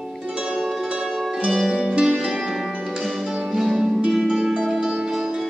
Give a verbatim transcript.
(no speech)